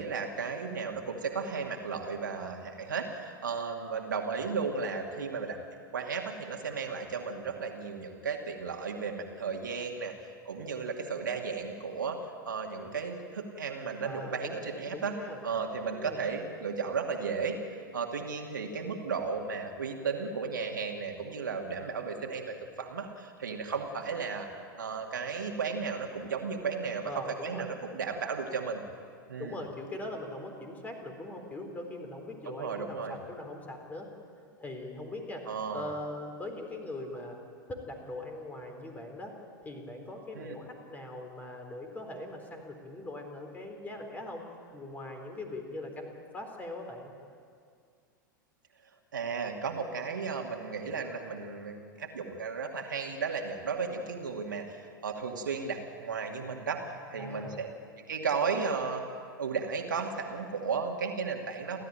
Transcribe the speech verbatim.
là cái nào nó cũng sẽ có hai mặt lợi và hại hết. Ờ, mình đồng ý luôn là khi mà mình đặt qua app á, thì nó sẽ mang lại cho mình rất là nhiều những cái tiện lợi về mặt thời gian nè, cũng như là cái sự đa dạng của ờ, những cái thức ăn mà nó được bán ở trên app á, ờ, thì mình có thể lựa chọn rất là dễ. Ờ, tuy nhiên thì cái mức độ mà uy tín của nhà hàng nè, cũng như là đảm bảo vệ sinh an toàn thực phẩm á, thì nó không phải là ờ, cái quán nào nó cũng giống như quán nào, và không phải quán nào nó cũng đảm bảo được cho mình. Đúng rồi, kiểu cái đó là mình không có kiểm soát được, đúng không? Kiểu đôi khi mình không biết chỗ ấy nào sạch, chỗ nào không sạch nữa. Thì không biết nha, ờ. ờ, với những cái người mà thích đặt đồ ăn ngoài như bạn đó, thì bạn có cái mẹo hack nào mà để có thể mà săn được những đồ ăn ở cái giá rẻ không? Ngoài những cái việc như là canh flash sale á bạn. À, có một cái ờ, mình nghĩ là mình áp dụng rất là hay, đó là những đối với những cái người mà ờ, thường xuyên đặt ngoài như mình đó, thì mình sẽ những cái gói ờ, ưu đãi có sẵn của các cái nền tảng đó